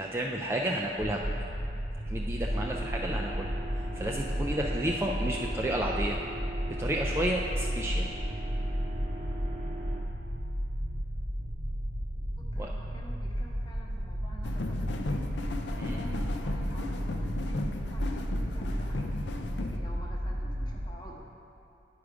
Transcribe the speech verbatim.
هتعمل حاجه هناكلها كلها، مد ايدك معانا في الحاجه اللي هناكلها، فلازم تكون ايدك نظيفه مش بالطريقه العاديه، بطريقه شويه سبيشال. و...